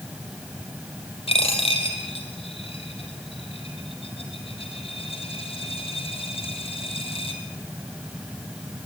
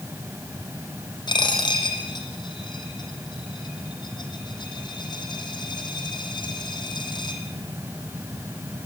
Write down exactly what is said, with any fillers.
(no speech)